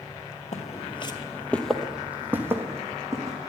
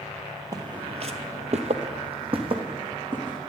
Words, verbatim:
(no speech)